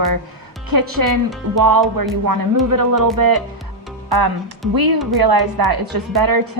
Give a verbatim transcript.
your kitchen wall where you want to move it a little bit. Um, we realized that it's just better to